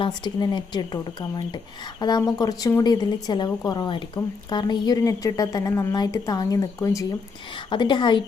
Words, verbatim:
പ്ലാസ്റ്റിക്കിൻ്റെ നെറ്റ് ഇട്ട് കൊടുക്കാൻ വേണ്ടി. അതാകുമ്പോൾ കുറച്ചും കൂടി ഇതിൽ ചിലവ് കുറവായിരിക്കും. കാരണം ഈ ഒരു നെറ്റ് ഇട്ടാൽ തന്നെ നന്നായിട്ട് താങ്ങി നിൽക്കുകയും ചെയ്യും. അതിൻ്റെ ഹൈറ്റ്